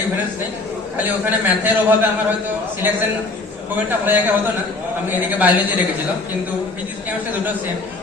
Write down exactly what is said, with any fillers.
Difference নেই, খালি ওখানে ম্যাথের অভাবে আমার হয়তো সিলেকশন খুব একটা ভালো জায়গায় হতো না, আমি এদিকে বায়োলজি রেখেছিলাম, কিন্তু ফিজিক্স কেমিস্ট্রি দুটো সেম।